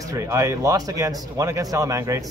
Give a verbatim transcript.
I lost against one against Salamangrates,